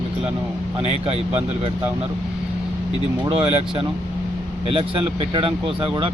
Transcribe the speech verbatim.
కార్మికులను అనేక ఇబ్బందులు పెడతా ఉన్నారు. ఇది మూడో ఎలక్షను. ఎలక్షన్లు పెట్టడం కోసం కూడా